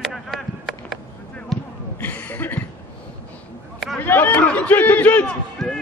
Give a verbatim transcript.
Tout de suite, tout de suite.